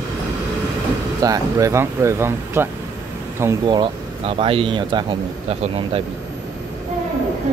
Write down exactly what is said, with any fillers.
在瑞芳瑞芳站通过了，老爸一定要在后面，在后面待毙。